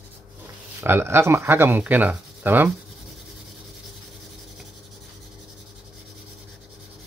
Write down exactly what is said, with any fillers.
على اغمق حاجه ممكنه. تمام.